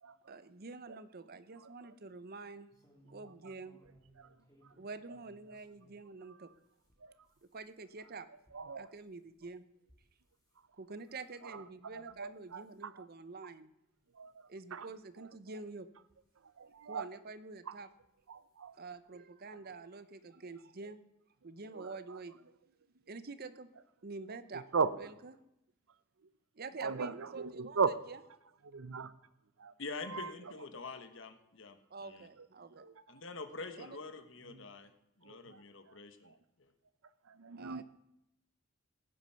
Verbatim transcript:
Jeng and Namtok, I just wanted to remind of Jeng, where do you know Jeng and Namtok? Because you can chat up, I can meet the Jeng. Who can attack again, be when a kind of Jeng and Namtok online is because the country Jeng Yok, who are never do attack propaganda, located against Jeng, who Jeng avoid way. In a chicken Nimbeta, welcome. Yaki, I mean, so the one Jeng. Yeah, in Ping, in Ping with a while, jam, jam. Okay, okay. And then operation, a lot of me die, a lot of me operation. Uh,